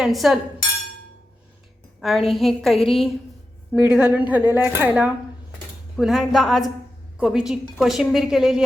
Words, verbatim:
Cancel. आणि हे कैरी मीठ घालून ठेवलेलं आहे खायला. पुन्हा एकदा आज कोबीची कोशिंबीर केलेली